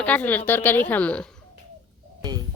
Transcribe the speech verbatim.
কাঁঠালের তরকারি খামো।